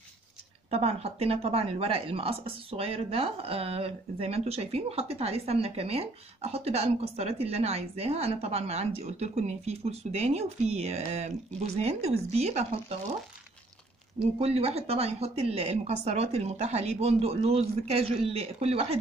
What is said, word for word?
طبعا حطينا طبعا الورق المقصقص الصغير ده آه زي ما انتم شايفين، وحطيت عليه سمنه كمان. احط بقى المكسرات اللي انا عايزاها. انا طبعا ما عندي قلت لكم ان في فول سوداني وفي آه جوز هند وزبيب، احط اهو. وكل واحد طبعا يحط المكسرات المتاحه ليه، بندق، لوز، كاجو، كل واحد